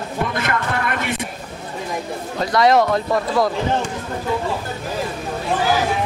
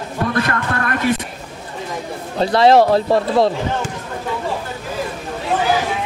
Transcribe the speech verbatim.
All tayo, all for the ball.